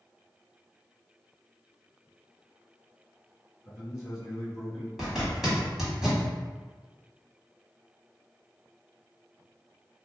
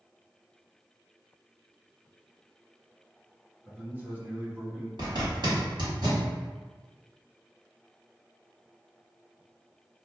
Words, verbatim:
Attendance has nearly broken.